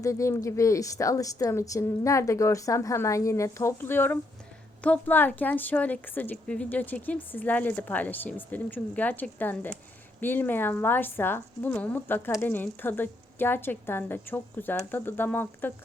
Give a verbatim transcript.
Dediğim gibi işte alıştığım için nerede görsem hemen yine topluyorum. Toplarken şöyle kısacık bir video çekeyim, sizlerle de paylaşayım istedim. Çünkü gerçekten de bilmeyen varsa bunu mutlaka deneyin. Tadı gerçekten de çok güzel. Tadı damakta